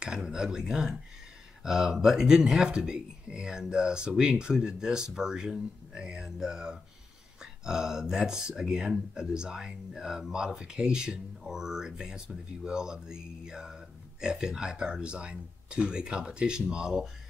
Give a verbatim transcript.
kind of an ugly gun. Uh, but it didn't have to be. And uh, so we included this version, and uh, uh, that's, again, a design uh, modification or advancement, if you will, of the uh, F N high power design to a competition model.